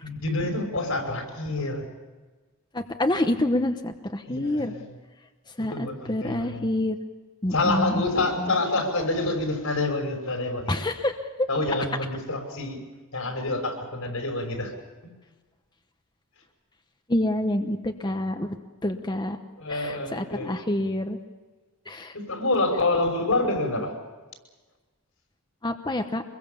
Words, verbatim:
Judulnya tuh oh Saat Terakhir. Saat nah itu benar saat terakhir. Iya, itu Saat gue suka. terakhir. Salah lagu, Mm-mm. sa- salah salah nadanya kok gitu, nadanya kok gitu, nadanya kok gitu. Tahu jangan mendistraksi yang ada di otak aku, nadanya kok gitu. Iya, yang itu Kak. Betul Kak. Eh, Saat Oke. terakhir. Terus kamu kalau lagu luar dengerin apa? Apa ya Kak?